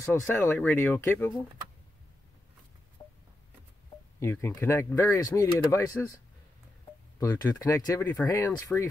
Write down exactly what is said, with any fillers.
So satellite radio capable. You can connect various media devices. Bluetooth connectivity for hands-free